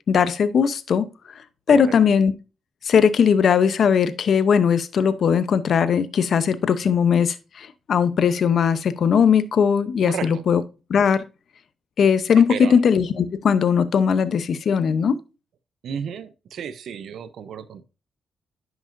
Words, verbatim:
darse gusto, pero Correcto. también ser equilibrado y saber que, bueno, esto lo puedo encontrar, eh, quizás el próximo mes a un precio más económico y así lo Correcto. puedo comprar. Eh, ser un poquito Pero inteligente cuando uno toma las decisiones, ¿no? ujú, sí, sí, yo concuerdo con